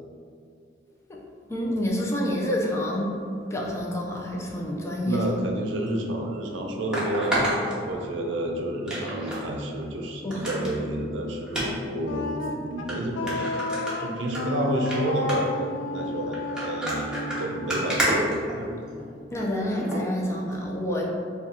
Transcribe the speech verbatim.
嗯，你是说你日常表现得更好，还是说你专业上？那肯定是日常日常说的多，我觉得就日常还是就是可以，但是如果没怎么就平时不大会说的话，那就还嗯，对，没办法。那咱俩有责任想法，我